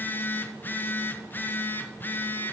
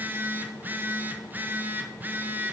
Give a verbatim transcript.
(no speech)